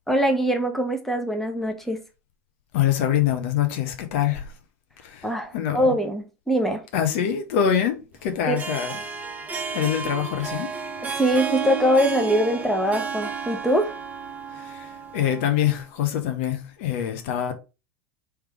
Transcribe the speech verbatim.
Hola Guillermo, ¿cómo estás? Buenas noches. Hola Sabrina, buenas noches, ¿qué tal? Ah, todo Bueno, bien. Dime. ¿ah sí? ¿Todo bien? ¿Qué tal? Sí, ¿Sa- ¿Sales del trabajo recién? sí, justo acabo de salir del trabajo. ¿Y tú? Eh, también, justo también. Eh, estaba